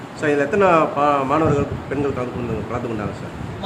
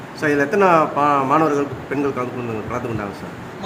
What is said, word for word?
Sir இதில் எத்தனை பா மாணவர்கள் பெண்கள் கலந்து கலந்து கொண்டாங்க சார்?